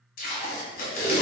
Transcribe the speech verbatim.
(no speech)